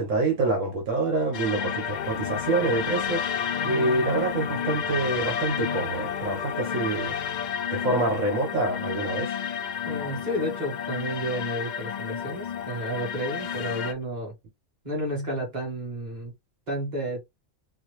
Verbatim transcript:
sentadito en la computadora, viendo cotizaciones de precios, y la verdad que es bastante, bastante cómodo. ¿Trabajaste así de forma remota alguna vez? Uh, sí, de hecho también yo me dedico a las inversiones, eh, hago trading, pero ya no, no en una escala tan, tan, te,